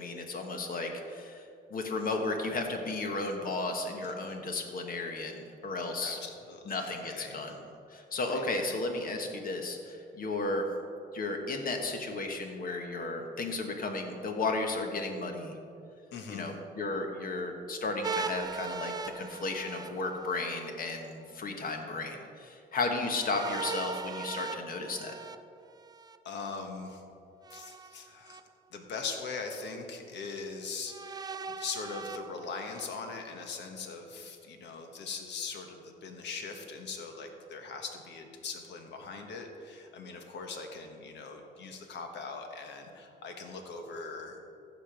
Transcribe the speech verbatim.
I mean, it's almost like with remote work, you have to be your own boss and your own disciplinarian, or else nothing Absolutely, gets right. done. So, okay, so let me ask you this. You're you're in that situation where your things are becoming the waters are getting muddy. You know, Mhm. you're you're starting to have kind of like the conflation of work brain and free time brain. How do you stop yourself when you start to notice that? Um, the best way I think is sort of the reliance on it in a sense of, you know, this has sort of the- been the shift, and so like there has to be a discipline behind it. I mean, of course, I can, you know, use the cop out and I can look over